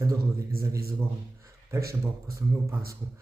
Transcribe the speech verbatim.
Рядоголові, завій з Богом. Перший Бог постановив Пасху,